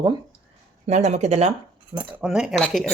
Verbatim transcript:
എന്നാൽ നമുക്കിതെല്ലാം ഒന്ന് ഇളക്കി